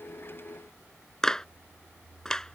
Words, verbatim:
(no speech)